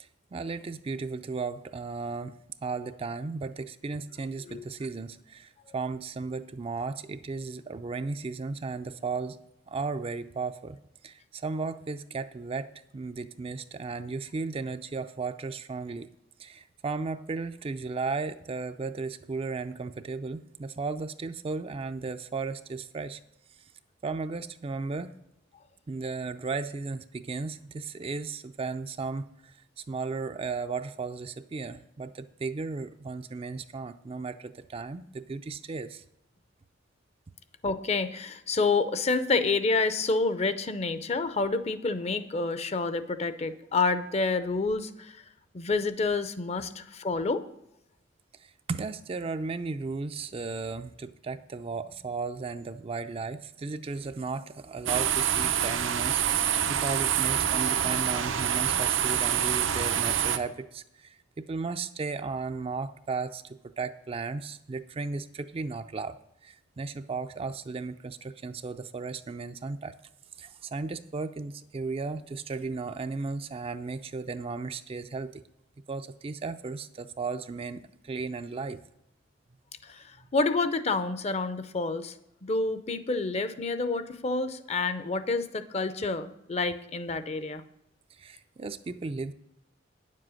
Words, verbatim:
Well, it is beautiful throughout uh, all the time, but the experience changes with the seasons. From December to March, it is rainy seasons, and the falls are very powerful. Some walkways get wet with mist, and you feel the energy of water strongly. From April to July, the weather is cooler and comfortable. The falls are still full, and the forest is fresh. From August to November, the dry season begins. This is when some smaller uh, waterfalls disappear, but the bigger ones remain strong. No matter the time, the beauty stays. Okay, so since the area is so rich in nature, how do people make uh, sure they protect it? Are there rules visitors must follow? Yes, there are many rules uh, to protect the wa- falls and the wildlife. Visitors are not allowed to feed the animals because it makes them depend on humans for food and lose their natural habits. People must stay on marked paths to protect plants. Littering is strictly not allowed. National parks also limit construction so the forest remains untouched. Scientists work in this area to study no- animals and make sure the environment stays healthy. Because of these efforts, the falls remain clean and alive. What about the towns around the falls? Do people live near the waterfalls? And what is the culture like in that area? Yes, people live